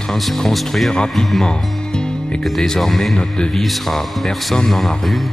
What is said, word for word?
train de se construire rapidement et que désormais notre devise sera « Personne dans la rue ».